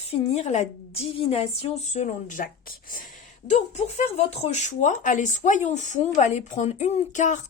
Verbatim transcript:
finir la divination selon Jack. Donc, pour faire votre choix, allez, soyons fous, on va aller prendre une carte